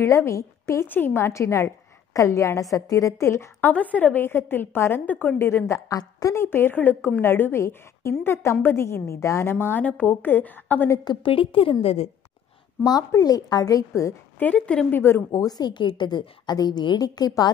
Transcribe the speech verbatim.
கிழவி பேச்சை மாற்றினாள். கல்யாண சத்திரத்தில் அவசர வேகத்தில் பறந்து கொண்டிருந்த அத்தனை பேர்களுக்கும் நடுவே இந்த தம்பதியின் நிதானமான போக்கு அவனுக்கு பிடித்திருந்தது. மாப்பிள்ளை அழைப்பு தெரு திரும்பி வரும் ஓசை கேட்டது. அதை வேடிக்கை பார்த்து